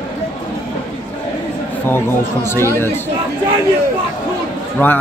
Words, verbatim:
Four goals conceded. Right.